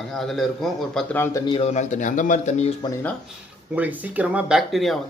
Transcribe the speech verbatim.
அதில் இருக்கும் ஒரு பத்து நாள் தண்ணி இருபது நாள் தண்ணி அந்த மாதிரி தண்ணி யூஸ் பண்ணிங்கன்னா உங்களுக்கு சீக்கிரமாக பாக்டீரியா